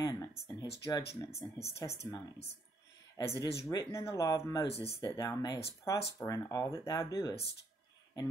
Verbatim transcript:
commandments, and his judgments, and his testimonies, as it is written in the law of Moses, that thou mayest prosper in all that thou doest,